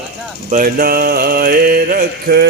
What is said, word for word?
बनाए रख